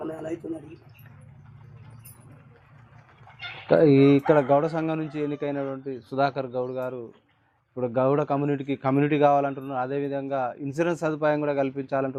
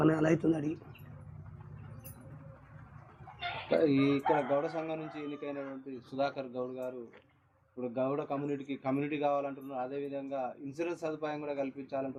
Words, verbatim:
మన అలా అవుతుంది అడిగి. ఇక్కడ గౌడ సంఘం నుంచి ఎన్నికైనటువంటి సుధాకర్ గౌడ్ గారు ఇప్పుడు గౌడ కమ్యూనిటీకి కమ్యూనిటీ కావాలంటున్నారు. అదేవిధంగా ఇన్సూరెన్స్ సదుపాయం కూడా కల్పించాలంటున్నారు.